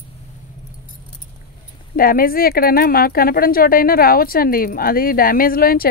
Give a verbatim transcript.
Damage ఎక్కడైనా మాకు కనపడని చోట అయినా రావచ్చండి. అది డ్యామేజ్లో ఏం